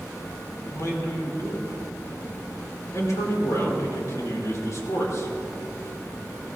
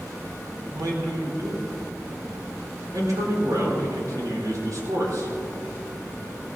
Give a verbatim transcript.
Claim to and turning around and continue his discourse.